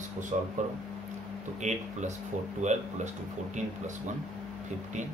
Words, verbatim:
इसको सॉल्व करो तो eight plus four twelve plus two fourteen plus one fifteen